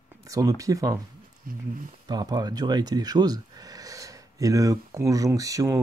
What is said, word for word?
sur nos pieds, enfin, par rapport à la dure réalité des choses. Et le conjonction